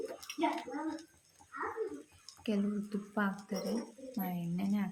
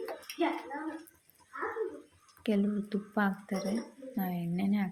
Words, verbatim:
ಕೆಲವರು ತುಪ್ಪ ಹಾಕ್ತಾರೆ, ನಾವು ಎಣ್ಣೆನೇ ಹಾಕ್ತೀವಿ.